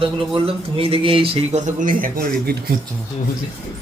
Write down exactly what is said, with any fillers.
কথাগুলো বললাম, তুমি দেখি এই সেই কথাগুলি এখন রিপিট করছো।